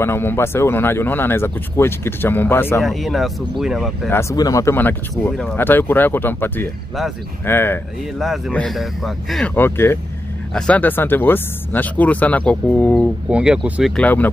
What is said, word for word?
Pana Mombasa, wewe unaonaje? Unaona anaweza kuchukua hichi kitu cha Mombasa? Hii na asubuhi na mapema. Asubuhi na mapema anakichukua. Hata hiyo kura yako utampatia? Lazima. Eh. Hii lazima aende kwake. Okay. Asante asante boss. Nashukuru sana kwa ku, kuongea kuhusu hii club na